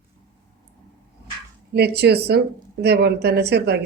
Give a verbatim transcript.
ലെറ്റ്യൂസും ഇതേപോലെ തന്നെ ചെറുതാക്കി